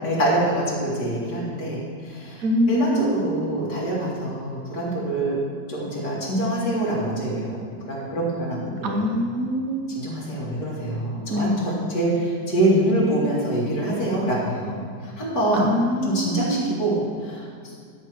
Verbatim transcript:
아니 달려가 가지고 이제 얘기를 하는데 음. 일반적으로 달려가서 불안도를 좀 제가 "진정하세요."라고 먼저 얘기를 하거든요. "불안 그런 불안한 건 아니에요. 아. 진정하세요. 왜 그러세요? 저한 네. 저 제 제 눈을 보면서 얘기를 하세요."라고 해요. 한 번 좀 아. 진정시키고